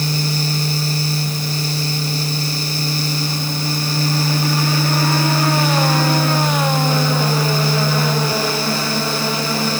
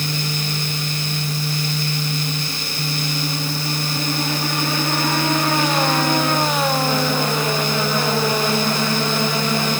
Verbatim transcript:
(no speech)